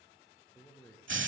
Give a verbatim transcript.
Probably